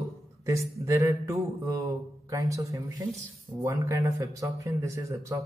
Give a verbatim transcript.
this there are two uh, kinds of emissions. One kind of absorption, this is absorption